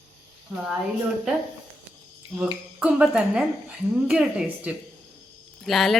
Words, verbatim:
വായിലോട്ട് വെക്കുമ്പോൾ തന്നെ ഭയങ്കര ടേസ്റ്റ്. ലാല